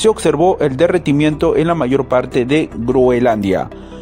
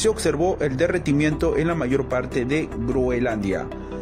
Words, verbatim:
se observó el derretimiento en la mayor parte de Groenlandia.